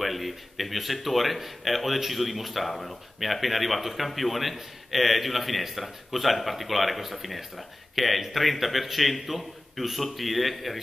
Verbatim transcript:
quelli del mio settore, eh, ho deciso di mostrarvelo. Mi è appena arrivato il campione eh, di una finestra. Cos'ha di particolare questa finestra? Che è il trenta per cento più sottile